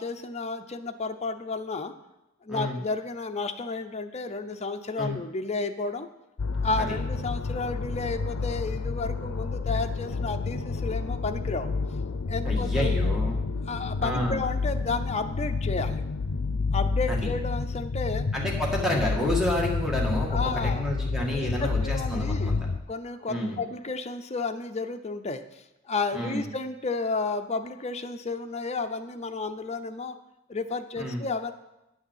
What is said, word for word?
చేసిన చిన్న పొరపాటు వలన నాకు హ్మ్. జరిగిన నష్టం ఏంటంటే రెండు సంవత్సరాలు హ్మ్. డిలే అయిపోవడం. ఆ అది. రెండు సంవత్సరాలు డిలే అయిపోతే ఇదివరకు ముందు తయారు చేసిన ఆ థీసిస్‌లేమో పనికిరావు. ఎందుకోసం అయ్యయ్యో! ఆహ్, ఆ! పనికిరావంటే దాన్ని అప్‌డేట్ చేయాలి. అప్‌డేట్ అది. చేయడం అనేసంటే అంటే కొత్త తరంగా రోజువారీకి కూడాను ఆ! ఒక్కొక్క టెక్నాలజీ గాని ఏదన్నా వచ్చేస్తుంది ఇప్పట్లోని మొత్తం అంతా. కొన్ని కొత్త హ్మ్. పబ్లికేషన్స్ అన్నీ జరుగుతుంటాయి. ఆ హ్మ్. రీసెంట్ ఆహ్, పబ్లికేషన్స్ ఏమున్నాయో అవన్నీ మనం అందులోనేమో రిఫర్ చేసి హ్మ్. అవన్నీ